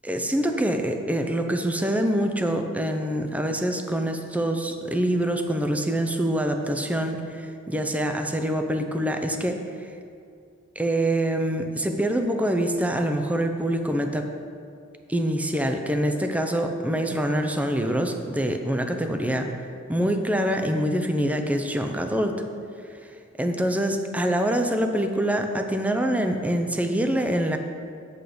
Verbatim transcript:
Eh, siento que eh, lo que sucede mucho en, a veces con estos libros cuando reciben su adaptación, ya sea a serie o a película, es que em, se pierde un poco de vista a lo mejor el público meta inicial, que en este caso Maze Runner son libros de una categoría muy clara y muy definida que es Young Adult. Entonces, a la hora de hacer la película, atinaron en, en seguirle en la